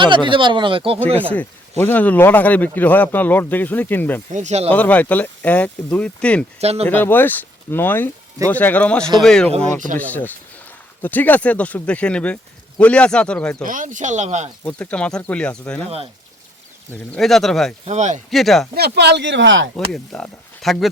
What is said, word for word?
দিতে পারবো না ভাই, কখনো না। ওই জন্য লট আকারে বিক্রি হয়, আপনারা লট দেখে শুনে কিনবেন ইনশাআল্লাহ। কদর ভাই তাহলে এক দুই তিন, এটার বয়স নয় দশ এগারো মাস হবে এরকম আমার বিশ্বাস। তো ঠিক আছে, দর্শক দেখে নেবে। কলি আছে আতর ভাই? তো ইনশাআল্লাহ ভাই, প্রত্যেকটা মাথার কলি আছে তাই না ভাই? দেখে নেবে। এই আতর ভাই, হ্যাঁ ভাই, কি এটা? নেপালগির ভাই। ওরে দাদা, থাকবে